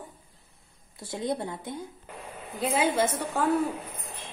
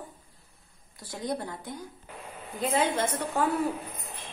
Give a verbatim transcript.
तो चलिए बनाते हैं। ठीक है गाइस, वैसे तो कम